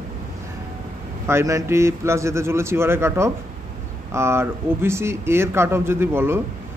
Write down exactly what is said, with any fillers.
Five ninety plus যেতে চলেছে এবারে কাট অফ। আর ওবিসি এর কাট অফ যদি বলো